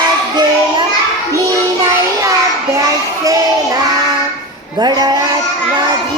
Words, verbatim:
गेला मी नाही अभ्यास केला घड्याळात वाजली